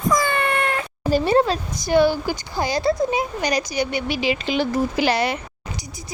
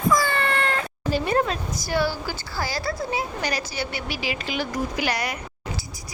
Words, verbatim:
अरे मेरा बच्चा कुछ खाया था तूने? मैंने तुझे अभी अभी डेढ़ किलो दूध पिलाया है।